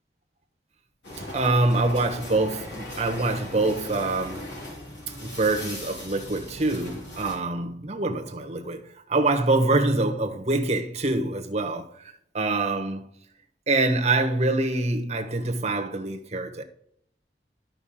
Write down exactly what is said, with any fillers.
Um, I watched both. I watched both um, versions of Liquid too. Um, no, what about somebody Liquid? I watched both versions of, of Wicked too as well. Um, and I really identify with the lead character